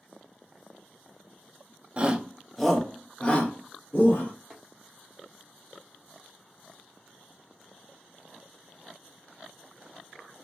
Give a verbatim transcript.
(no speech)